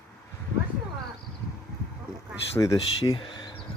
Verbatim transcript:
Йшли дощі,